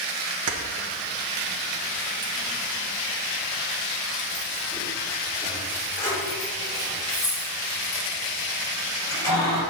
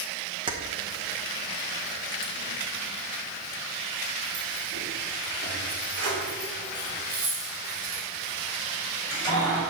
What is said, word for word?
(no speech)